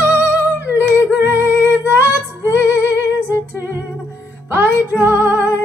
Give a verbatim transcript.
lonely grave that's visited by dry